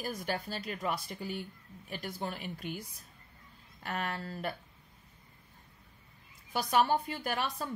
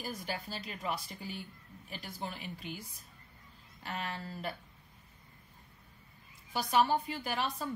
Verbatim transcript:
is definitely drastically, it is going to increase. And for some of you, there are some